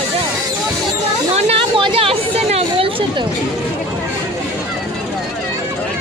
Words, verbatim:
না মজা আসছে না বলছে তো।